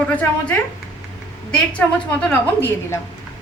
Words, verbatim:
ছোটো চামচে দেড় চামচ মতো লবণ দিয়ে দিলাম।